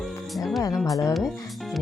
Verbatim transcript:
দেখো একদম ভালোভাবে